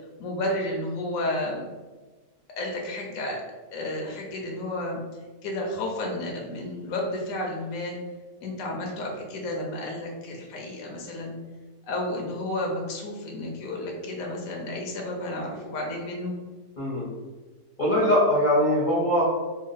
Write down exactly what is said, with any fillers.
مُبرر إن هو قال لك حِجّة آآ حِجّة إن هو كده خوفًا من رَد فعل ما أنت عملته قبل كده لمّا قال لك الحقيقة مثلًا، أو إن هو مكسوف إنِّك يقول لك كده مثلًا لأي سبب هنعرفه بعدين منّه؟ إمم. والله لأ، يعني هو